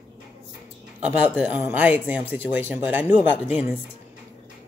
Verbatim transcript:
about the um, eye exam situation, but I knew about the dentist.